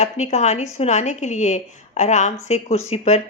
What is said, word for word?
अपनी कहानी सुनाने के लिए आराम से कुर्सी पर